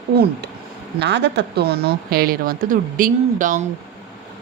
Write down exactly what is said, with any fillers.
Wundt ನಾದ ತತ್ವವನ್ನು ಹೇಳಿರುವಂಥದ್ದು ding ಡಾಂಗ್